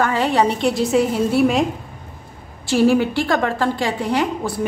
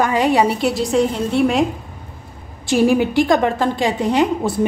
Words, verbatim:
है, यानी कि जिसे हिंदी में चीनी मिट्टी का बर्तन कहते हैं, उसमें